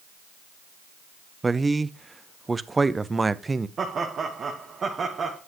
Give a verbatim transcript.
But he was quite of my opinion.